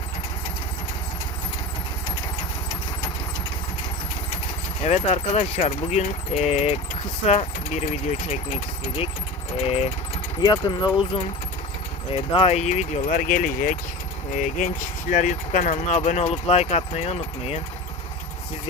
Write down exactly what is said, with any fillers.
Evet arkadaşlar, bugün e, kısa bir video çekmek istedik. E, yakında uzun e, daha iyi videolar gelecek. E, Genç Çiftçiler YouTube kanalına abone olup like atmayı unutmayın. Sizi